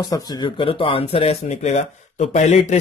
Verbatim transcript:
Substitute करो तो answer S निकलेगा। तो पहले